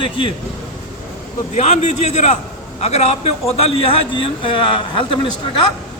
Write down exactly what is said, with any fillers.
देखिए तो ध्यान दीजिए जरा, अगर आपने ओहदा लिया है जी हेल्थ मिनिस्टर का